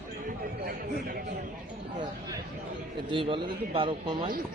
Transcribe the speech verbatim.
দুই বলে যদি বারো কমাই